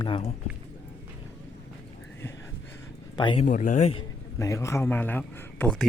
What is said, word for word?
หนาวไปให้หมดเลยไหนก็เข้ามาแล้วปกติ